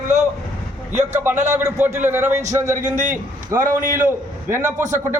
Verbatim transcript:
ఈ యొక్క బండలాగుడి పోటీలు నిర్వహించడం జరిగింది. గౌరవనీయులు వెన్నపూస కుటుంబ